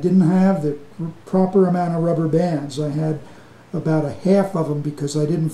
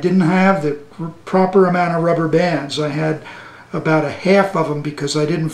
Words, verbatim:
Didn't have the proper amount of rubber bands. I had about a half of them because I didn't